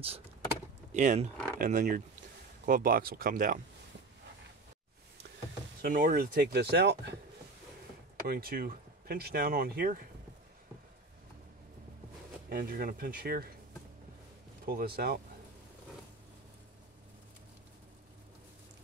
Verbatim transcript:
in, and then your glove box will come down. So in order to take this out, I'm going to pinch down on here, and you're going to pinch here, pull this out.